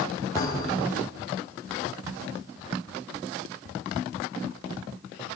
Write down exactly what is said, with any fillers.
(no speech)